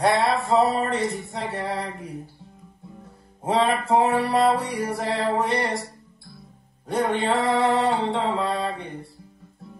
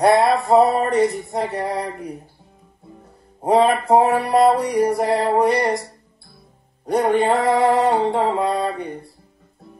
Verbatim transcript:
How far did you think I'd get when I pointed my wheels out west? Little young, dumb, I guess.